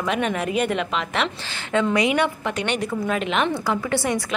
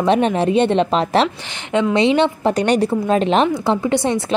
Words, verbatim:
மாதிரி நான் நிறைய இதில் பார்த்தேன். மெயினாக பார்த்திங்கன்னா இதுக்கு முன்னாடிலாம் கம்ப்யூட்டர் சயின்ஸ்